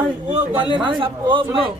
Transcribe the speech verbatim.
वो वाले ना सब वो